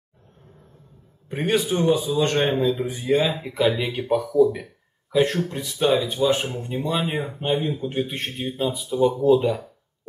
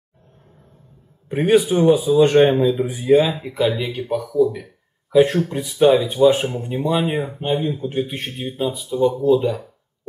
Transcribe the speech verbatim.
Приветствую вас, уважаемые друзья и коллеги по хобби. Хочу представить вашему вниманию новинку две тысячи девятнадцатого года